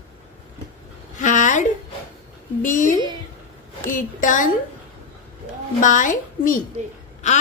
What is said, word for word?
had been eaten by me.